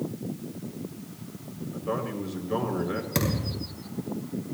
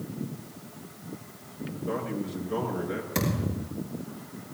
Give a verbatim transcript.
I thought he was a goner, that